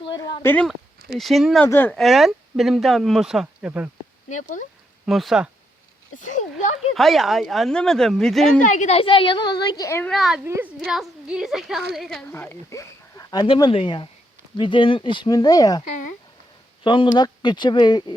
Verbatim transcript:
Benim senin adın Eren, benim de Musa yapalım. Ne yapalım? Musa. Hayır, hayır anlamadım. Videonun... Evet arkadaşlar, yanımızdaki Emre abiniz biraz gerizekalı herhalde. Hayır. Anlamadın ya. Videonun isminde ya. He. Zonguldak Göçebe